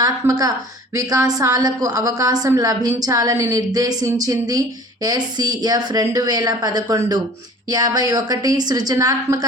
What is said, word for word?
ఆత్మక వికాసాలకు అవకాశం లభించాలని నిర్దేశించింది S C F రెండు వేల పదకొండు. యాభై ఒకటి సృజనాత్మక